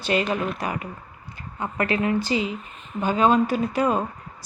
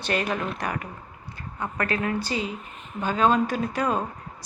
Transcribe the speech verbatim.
చేయగలుగుతాడు. అప్పటి నుంచి భగవంతునితో